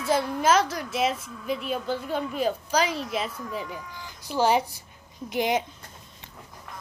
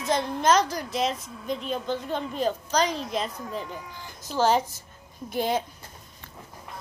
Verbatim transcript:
Another dancing video, but it's going to be a funny dancing video. So let's get